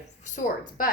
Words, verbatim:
swords, but